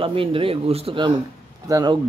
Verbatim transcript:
Amin re gusto ka magtanaw